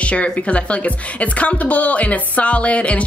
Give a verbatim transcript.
shirt because I feel like it's it's comfortable and it's solid and it's